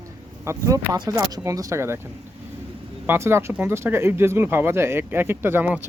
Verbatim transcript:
মাত্র পাঁচ হাজার আটশো পঞ্চাশ টাকা। দেখেন পাঁচ হাজার আটশো পঞ্চাশ টাকা এই ড্রেসগুলো ভাবা যায়? এক এক একটা জামা হচ্ছে